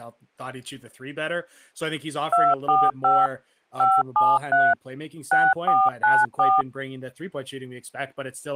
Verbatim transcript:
thought he'd shoot the three better. So I think he's offering a little bit more um, from a ball handling and playmaking standpoint, but hasn't quite been bringing the three-point shooting we expect, but it's still